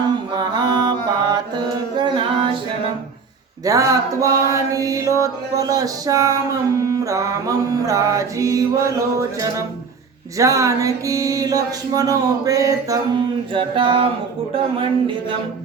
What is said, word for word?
महापातकनाशनं ध्यात्वा नीलोत्पलश्यामं रामं राजीवलोचनं जानकी लक्ष्मणोपेतं जटामुकुटमण्डितं